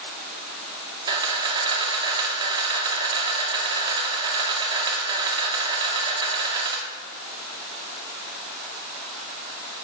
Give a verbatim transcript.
(no speech)